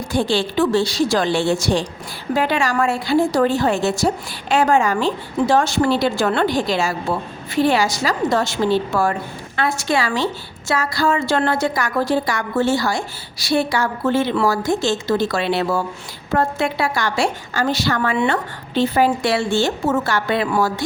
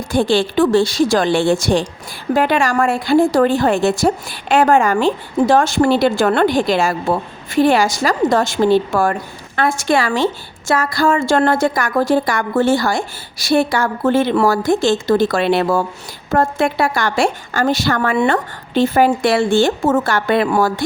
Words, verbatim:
থেকে একটু বেশি জল লেগেছে। ব্যাটার আমার এখানে তৈরি হয়ে গেছে। এবার আমি দশ মিনিটের জন্য ঢেকে রাখবো। ফিরে আসলাম দশ মিনিট পর। আজকে আমি চা খাওয়ার জন্য যে কাগজের কাপগুলি হয় সেই কাপগুলির মধ্যে কেক তৈরি করে নেব। প্রত্যেকটা কাপে আমি সামান্য রিফাইন্ড তেল দিয়ে পুরো কাপের মধ্যে